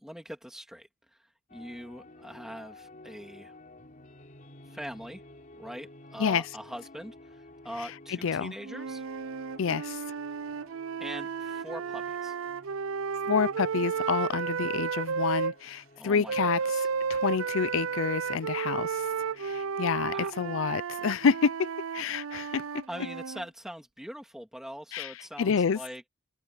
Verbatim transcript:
let me get this straight. You have a family, right? Uh, Yes, a husband, uh, I two do. teenagers, Yes. and four puppies. Four puppies, all under the age of one, Oh three my cats, goodness. twenty-two acres, and a house. Yeah, it's a Wow. lot. I mean, it, it sounds beautiful, but also it It sounds is. like